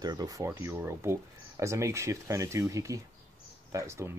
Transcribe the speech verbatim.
they're about forty euro, but as a makeshift kind of doohickey, that is done